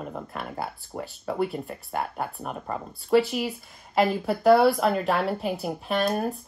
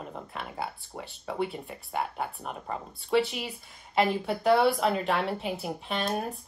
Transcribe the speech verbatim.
one of them kind of got squished, but we can fix that. That's not a problem. Squishies, and you put those on your diamond painting pens